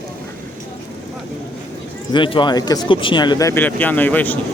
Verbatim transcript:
Звідти, яке скупчення людей біля П'яної Вишні.